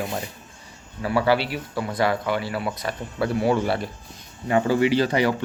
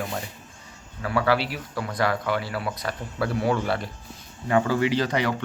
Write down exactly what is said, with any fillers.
અમારે નમક આવી ગયું તો મજા આવે ખાવાની નમક સાથે, બાકી મોડું લાગે ને આપણો વિડીયો થાય